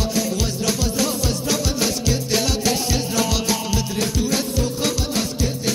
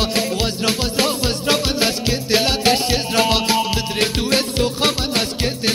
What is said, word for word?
وزرب وزرب وزرب الناس كتلات الشزربة مدري تويت فوق الناس كتلات